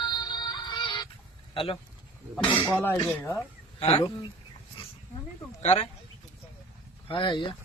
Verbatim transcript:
Hello, आपको call आ जाएगा। Hello, क्या है? हाँ भैया।